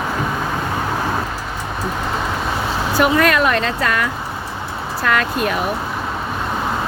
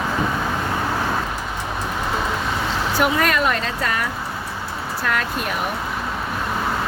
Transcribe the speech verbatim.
ชงให้อร่อยนะจ๊ะชาเขียว